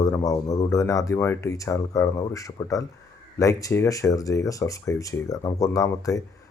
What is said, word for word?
പ്രചോദനമാവുന്നു. അതുകൊണ്ട് തന്നെ ആദ്യമായിട്ട് ഈ ചാനൽ കാണുന്നവർ ഇഷ്ടപ്പെട്ടാൽ ലൈക്ക് ചെയ്യുക, ഷെയർ ചെയ്യുക, സബ്സ്ക്രൈബ് ചെയ്യുക. നമുക്ക് ഒന്നാമത്തെ